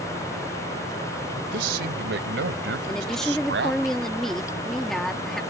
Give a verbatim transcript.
This seemed to make no difference. In addition to the cornmeal and meat, we had half